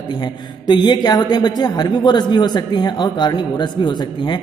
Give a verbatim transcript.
हैं। तो ये क्या होते हैं बच्चे, हर्बीवोरस भी हो सकती हैं और कार्निवोरस भी हो सकती हैं।